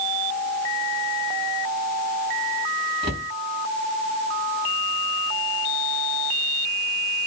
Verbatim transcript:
(no speech)